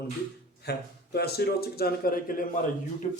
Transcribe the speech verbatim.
तो ऐसी रोचक जानकारी के लिए हमारा यूट्यूब